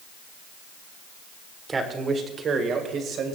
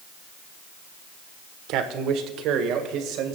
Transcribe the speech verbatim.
Captain wished to carry out his sense